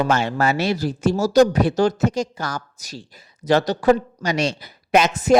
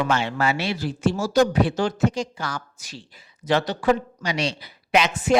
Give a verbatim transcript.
সময় মানে রীতিমতো ভেতর থেকে কাঁপছি। যতক্ষণ মানে ট্যাক্সি